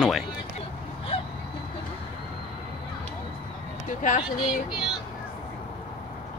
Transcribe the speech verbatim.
away. Good, Cassidy.